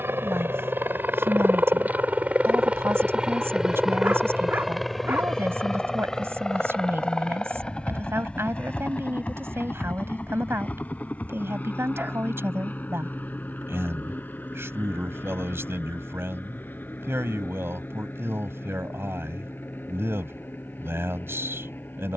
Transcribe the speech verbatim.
life, humanity, all the positiveness of which Marius was capable. And all this seemed to thwart this celestial maidenliness, and without either of them being able to say how it had come about, they had begun to call each other thou. And, shrewder fellows than your friend, fare you well, for ill fare I. Live, lads, and